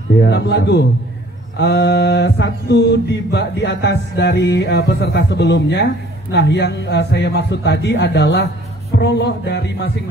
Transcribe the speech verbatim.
Ya. enam lagu. Uh, satu di, di atas dari uh, peserta sebelumnya. Nah, yang uh, saya maksud tadi adalah prolog dari masing-masing